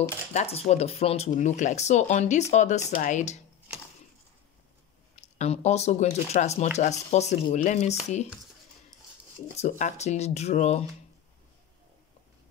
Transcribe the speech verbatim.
that is what the front will look like. So on this other side, I'm also going to try as much as possible. Let me see to actually draw